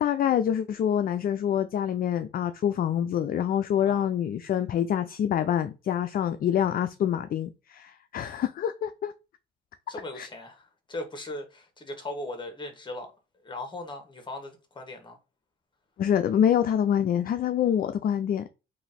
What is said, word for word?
大概就是说男生说家里面，啊，出房子，然后说哦。让女生陪嫁七百万加上一辆阿斯顿马丁。这么有钱，这不是这就超过我的认知了。然后呢，女方的观点呢？不是，没有他的观点，他在问我的观点。